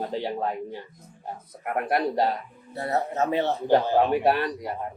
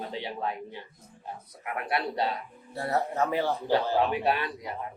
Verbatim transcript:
ada yang lainnya. Nah, sekarang kan udah udah rame lah, udah rame kan ya.